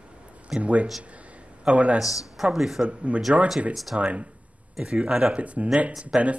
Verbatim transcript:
in which O L S, probably for the majority of its time, if you add up its net benefit